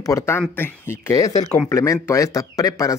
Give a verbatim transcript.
importante y que es el complemento a esta preparación